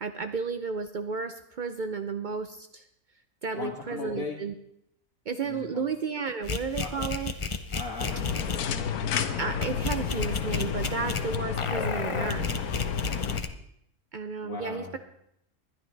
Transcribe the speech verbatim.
I, I believe it was the worst prison and the most deadly prison. In, it's in Louisiana. What do they call it? Uh, it has a famous name, but that's the worst prison in America. And um, wow. yeah, he's